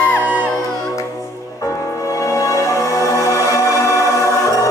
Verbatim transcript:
(no speech)